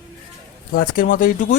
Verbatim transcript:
তো আজকের মতো এইটুকুই।